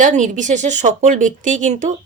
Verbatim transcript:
নির্বিশেষে সকল ব্যক্তিই কিন্তু